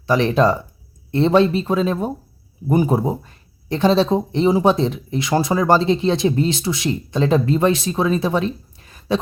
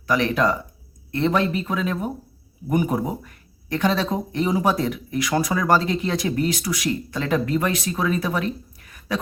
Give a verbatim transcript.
তাহলে এটা এ by B করে নেব, গুণ করব। এখানে দেখো এই অনুপাতের এই সনসনের বাঁদিকে কী আছে, বি ইস টু সি, তাহলে এটা বি বাই সি করে নিতে পারি।